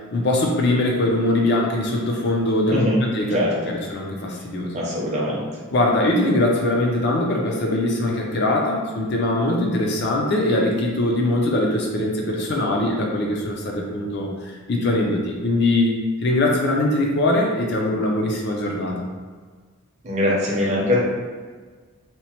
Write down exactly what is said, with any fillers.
un po' sopprimere quei rumori bianchi di sottofondo della Mh-mh. biblioteca che Certo. magari sono anche fastidiosi. Assolutamente. Guarda, io ti ringrazio veramente tanto per questa bellissima chiacchierata su un tema molto interessante e arricchito di molto dalle tue esperienze personali e da quelli che sono stati appunto i tuoi aneddoti. Quindi ti ringrazio veramente di cuore e ti auguro una buonissima giornata. Grazie mille anche a